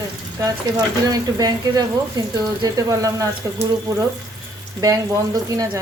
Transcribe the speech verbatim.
আজকে ভাবছিলাম একটু ব্যাংকে যাব, কিন্তু যেতে পারলাম না, আজকে গুরুপুরব, ব্যাংক বন্ধ কিনা